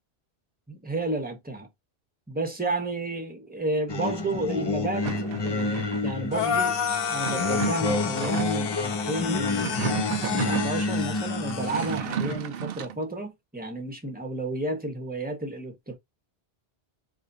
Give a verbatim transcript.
هي اللي لعبتها. بس يعني آه، برضو المبات آه، يعني برضو انا بفضلها من ايام ألفين وتسعتاشر مثلا، وبلعبها حاليا فتره فتره، يعني مش من اولويات الهوايات الالكترونيه